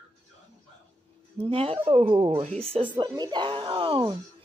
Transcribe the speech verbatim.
No, he says, let me down.